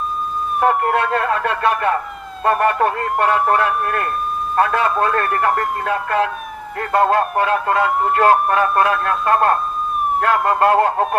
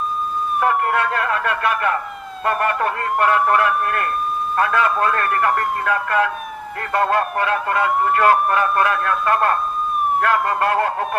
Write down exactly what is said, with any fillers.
Sekiranya Anda gagal mematuhi peraturan ini, Anda boleh diambil tindakan di bawah peraturan tujuh peraturan yang sama yang membawa hukum